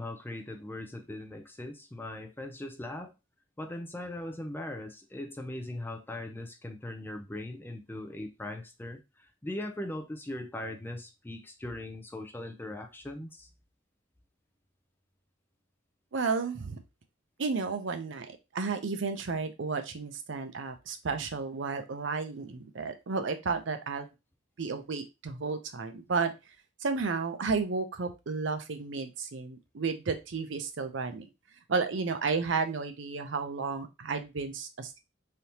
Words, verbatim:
How created words that didn't exist. My friends just laughed, but inside I was embarrassed. It's amazing how tiredness can turn your brain into a prankster. Do you ever notice your tiredness peaks during social interactions? Well, you know, one night I even tried watching stand up special while lying in bed. Well, I thought that I'd be awake the whole time, but somehow I woke up laughing mid scene with the T V still running. Well, you know, I had no idea how long I'd been s- asleep.